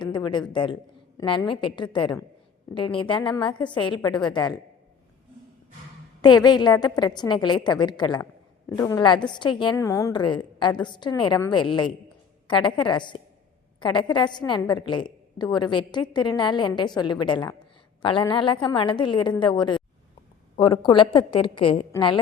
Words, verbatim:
இருந்து விடுதல் நன்மை பெற்றுத்தரும் என்று நிதானமாக செயல்படுவதால் தேவையில்லாத பிரச்சனைகளை தவிர்க்கலாம். இன்று உங்கள் அதிர்ஷ்ட எண் மூன்று, அதிர்ஷ்ட நிறம் வெள்ளை. கடகராசி கடகராசி நண்பர்களே, இது ஒரு வெற்றி திருநாள் என்றே சொல்லிவிடலாம். பல நாளாக மனதில் இருந்த ஒரு ஒரு குழப்பத்திற்கு நல்ல